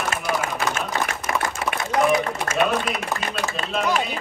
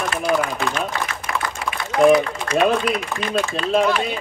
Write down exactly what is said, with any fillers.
பண்ண வராங்க அப்படின்னா, எல்லாருமே